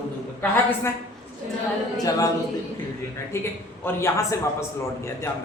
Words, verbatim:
कहा किसने? जलालुद्दीन खिलजी ने, ठीक है। और यहाँ से वापस लौट गया, ध्यान